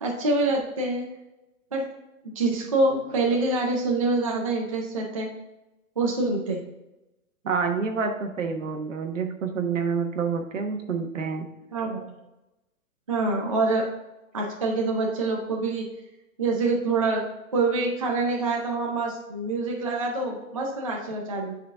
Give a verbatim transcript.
अच्छे भी लगते हैं, बट जिसको पहले के गाने सुनने में ज़्यादा इंटरेस्ट रहता है, वो सुनते हैं। हाँ, ये बात तो सही बोल रहे हो, जिसको सुनने में मतलब होते हैं वो सुनते हैं। हाँ, हाँ और आजकल के तो बच्चे लोग को भी जैसे कि थोड़ा कोई भी खाना नहीं खाया तो हाँ, मस्त म्यूज़िक लगा दो, मस्त नाचना चालू।